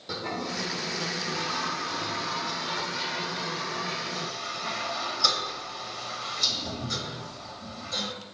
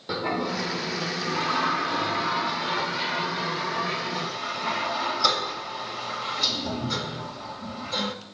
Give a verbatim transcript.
(no speech)